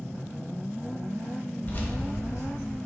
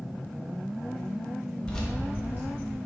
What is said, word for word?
(no speech)